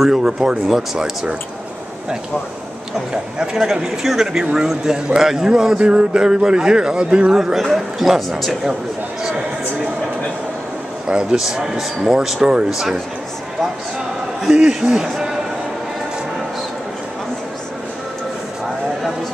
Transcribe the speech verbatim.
real reporting looks like, sir. Thank you. Okay. Now, if you're not going to be, if you're going to be rude, then well, you, know, you want to be rude to everybody here. I'll be rude right now. Come on now. To everyone. So. Uh, just, just more stories here.